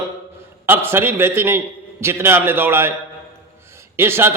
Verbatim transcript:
अक्सरीन बेहती नहीं जितने आपने दौड़ाए। इस